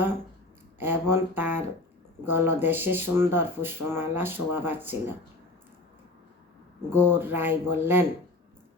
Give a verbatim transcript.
এবং তার গলদেশে সুন্দর পুষ্পমালা শোভা পাচ্ছিল। গৌর রায় বললেন,